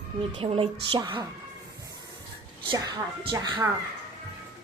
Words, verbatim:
मी ठेवलंय चहा चहा चहा